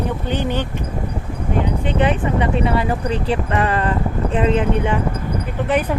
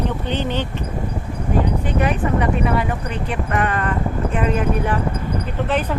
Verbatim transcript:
New clinic. Ayan, see guys, ang laki ng ano, cricket uh, area nila. Ito guys, ang